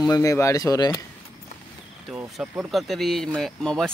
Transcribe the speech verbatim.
में बारिश हो रहे हैं तो सपोर्ट करते रहिए। मैं मोबाइल